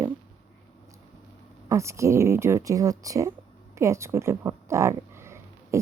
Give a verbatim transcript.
আজকের এই ভিডিওটি হচ্ছে পেঁয়াজ কলি ভর্তা। আর